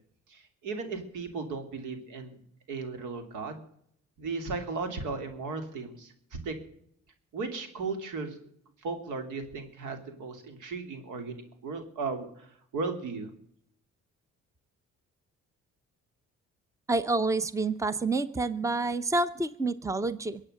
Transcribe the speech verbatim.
Even if people don't believe in a literal God, the psychological and moral themes stick. Which culture's folklore do you think has the most intriguing or unique world uh, worldview? I always been fascinated by Celtic mythology.